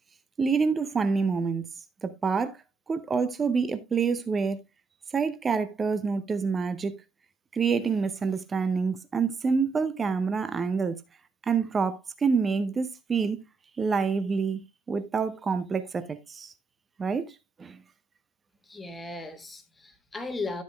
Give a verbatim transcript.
leading to funny moments. The park could also be a place where side characters notice magic, creating misunderstandings, and simple camera angles and props can make this feel lively without complex effects, right? Yes, I love